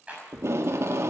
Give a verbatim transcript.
(no speech)